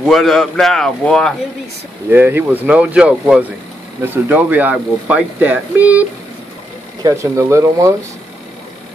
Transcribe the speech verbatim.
What up now, boy? Yeah, he was no joke, was he? Mister Dovey, I will bite that. Beep. Catching the little ones.